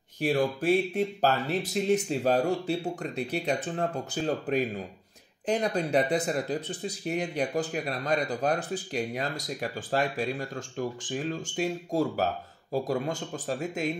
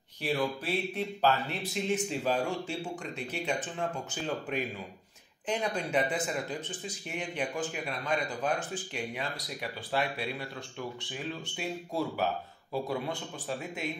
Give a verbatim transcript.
Χειροποίητη πανύψηλη στιβαρού τύπου κρητική κατσούνα από ξύλο πρίνου. ένα κόμμα πενήντα τέσσερα το ύψος της, χίλια διακόσια γραμμάρια το βάρος της και εννιά κόμμα πέντε εκατοστά η περίμετρος του ξύλου στην κούρμπα. Ο κορμός, όπως θα δείτε, είναι